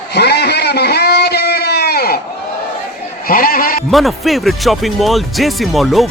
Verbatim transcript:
మన favourite shopping mall జేసీ mall లో